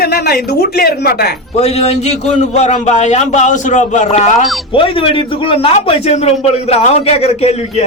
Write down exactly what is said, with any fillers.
என்ன இந்த வீட்லயே இருக்க மாட்டேன். போயிட்டு வந்து கொண்டு போறேன்பா. ஏன்பா அவசரப்படுறா? போயிட்டு வெடிக்கிறதுக்குள்ள நான் போய் சேர்ந்துரும் போடுங்கடா அவன் கேக்குற கேள்விக்கு.